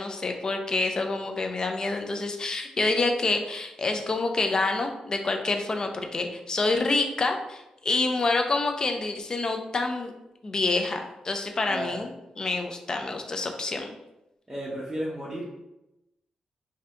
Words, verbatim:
no sé por qué eso como que me da miedo. Entonces, yo diría que es como que gano de cualquier forma porque soy rica y muero como quien dice no tan vieja. Entonces, para mí Claro. me gusta, me gusta esa opción. Eh, ¿prefieres morir